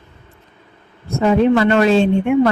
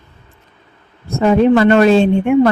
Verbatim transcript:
ಸಾರಿ ಮನವೊಳಿ ಏನಿದೆ